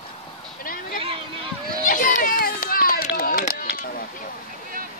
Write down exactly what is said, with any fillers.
Yes!